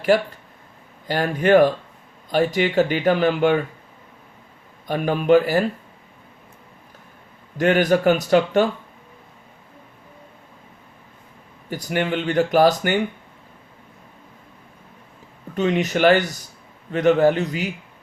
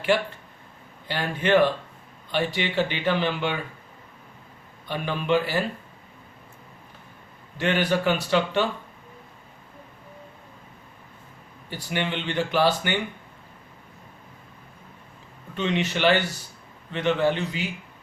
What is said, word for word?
kept, and here I take a data member, a number n. There is a constructor, its name will be the class name, to initialize with a value v.